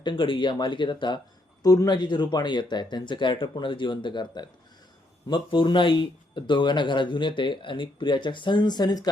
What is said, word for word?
घडी या मालिकेत आता पूर्णाची ते रूपाने येत आहेत, त्यांचं कॅरेक्टर पुन्हा जिवंत करतायत. मग पूर्णा ही दोघांना घरात घेऊन येते आणि प्रियाच्या सणसणीत